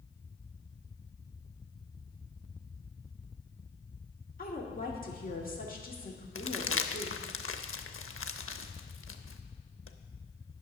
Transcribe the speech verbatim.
I don't like to hear such disagreeable truths.